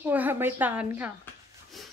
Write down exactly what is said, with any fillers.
หัวใบตาลค่ะ